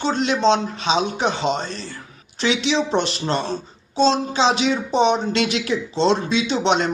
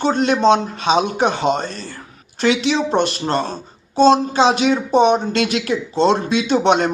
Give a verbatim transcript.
করলে মন হালকা হয়? তৃতীয় প্রশ্ন, কোন কাজের পর নিজেকে গর্বিত বলে